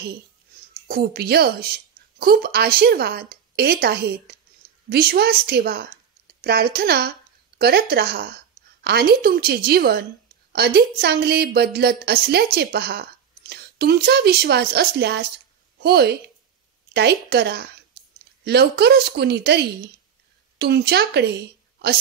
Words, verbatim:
खूप यश, खूप आशीर्वाद येत आहेत. विश्वास ठेवा, प्रार्थना करत राहा आणि तुमचे जीवन अधिक चांगले बदलत असल्याचे पहा. तुमचा विश्वास असल्यास होय टाईप करा. लवकरच कुणीतरी तुमच्याकडे